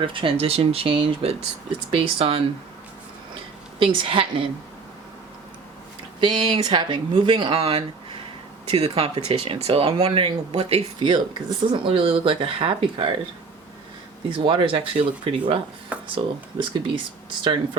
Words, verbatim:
of transition change, but it's, it's based on things happening. Things happening. Moving on to the competition. So I'm wondering what they feel, because this doesn't really look like a happy card. These waters actually look pretty rough. So this could be starting from